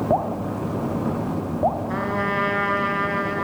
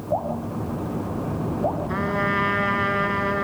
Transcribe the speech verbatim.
(no speech)